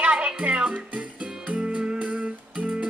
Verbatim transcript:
got hit too.